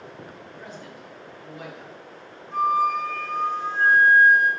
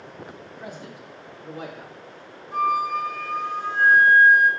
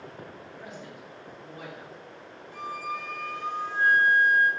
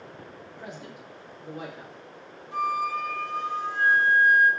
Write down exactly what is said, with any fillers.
President of the White House.